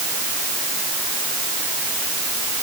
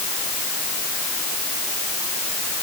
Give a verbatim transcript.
(no speech)